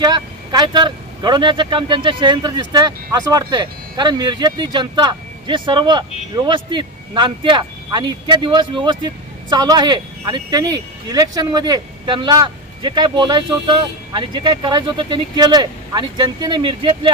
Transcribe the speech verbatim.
काय तर घडवण्याचं काम त्यांचं षडयंत्र दिसतंय असं वाटतंय. कारण मिरजेतली जनता जे सर्व व्यवस्थित नांदत्या आणि इतक्या दिवस व्यवस्थित चालू आहे आणि त्यांनी इलेक्शनमध्ये त्यांना जे काय बोलायचं होतं आणि जे काय करायचं होतं त्यांनी केलंय आणि जनतेने मिरजेतल्या